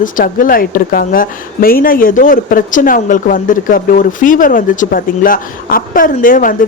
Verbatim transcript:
Struggle ஆகிட்டு இருக்காங்க. மெயினாக ஏதோ ஒரு பிரச்சனை அவங்களுக்கு வந்திருக்கு, அப்படி ஒரு ஃபீவர் வந்துச்சு பார்த்தீங்களா, அப்போ இருந்தே வந்து